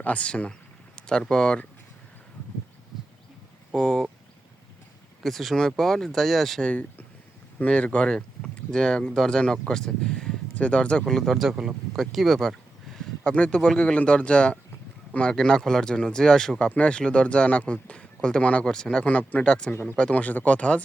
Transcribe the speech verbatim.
আসছে না। তারপর ও কিছু সময় পর যাইয়া সেই মেয়ের ঘরে যে দরজায় নক করছে, যে দরজা খোলো দরজা খোলো। কী ব্যাপার, আপনি তো বলতে গেলেন দরজা আমাকে না খোলার জন্য, যে আসুক আপনি আসলে দরজা না খুল খুলতে মানা করছেন, এখন আপনি ডাকছেন কেন? কয় তোমার সাথে কথা আছে।